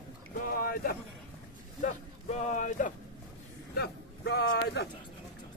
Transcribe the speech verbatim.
Right up, right up, right up.